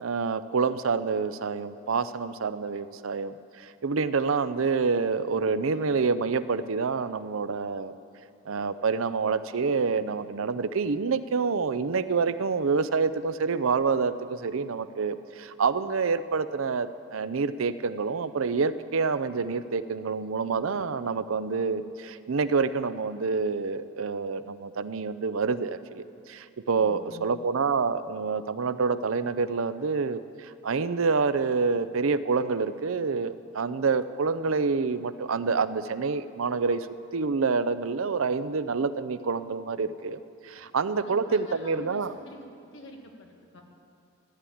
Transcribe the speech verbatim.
அ குளம் சார்ந்த விவசாயம், பாசனம் சார்ந்த விவசாயம், இப்படின்ட்டெல்லாம் வந்து ஒரு நீர்நிலைய மையப்படுத்தி தான் நம்மளோட அ பரிணாம வளர்ச்சியே நமக்கு நடந்திருக்கு. இன்னைக்கும் இன்னைக்கு வரைக்கும் விவசாயத்துக்கும் சரி, வாழ்வாதாரத்துக்கும் சரி, நமக்கு அவங்க ஏற்படுத்தின அ நீர் தேக்கங்களும், அப்புறம் இயற்கையா அமைஞ்ச நீர் தேக்கங்களும் மூலமா தான் நமக்கு வந்து இன்னைக்கு வரைக்கும் நம்ம வந்து அ நம்ம தண்ணி வந்து வருது ஆக்சுவலி. இப்போ ம். சொல்லப்போனா அ தமிழ்நாட்டோட தலைநகர்ல வந்து ஐந்து, ஆறு பெரிய குளங்கள் இருக்கு. அந்த குளங்களை மட்டும் அந்த அந்த சென்னை மாநகரை சுத்தியுள்ள இடங்கள்ல ஒரு ஐந்து நல்ல தண்ணீ குளங்கள் மாரி இருக்கு. அந்த அது குளத்தின் தண்ணீர் தான் சுத்திகரிக்க சுத்திகரிக்கப்படுறதுக்கா?